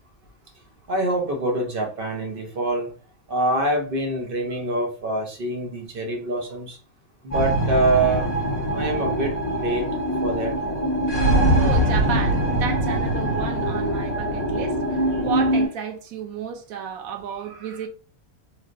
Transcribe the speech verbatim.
I hope to go to Japan in the fall. Uh, I have been dreaming of uh, seeing the cherry blossoms, but uh, I am a bit late for that. Oh, Japan. That's another one on my bucket list. What excites you most uh, about visit?